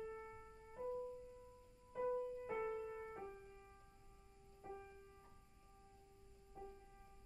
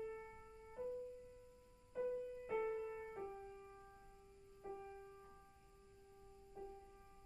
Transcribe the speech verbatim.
(no speech)